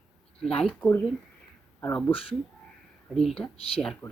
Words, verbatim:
Like করবেন আর অবশ্যই রিলটা share করবেন।